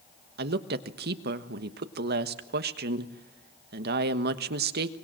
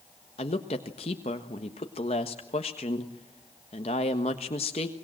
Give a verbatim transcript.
I looked at the keeper when he put the last question, and I am much mistaken.